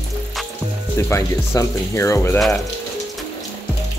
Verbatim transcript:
See if I can get something here over that.